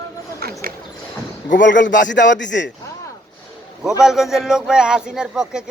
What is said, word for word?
গোপালগঞ্জ বাসী দাওয়াত দিছে। গোপালগঞ্জের লোক ভাই হাসিনার পক্ষে